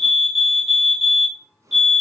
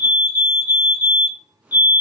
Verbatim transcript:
(no speech)